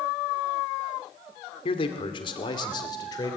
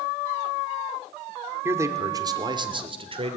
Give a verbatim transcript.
Here they purchased licenses to trade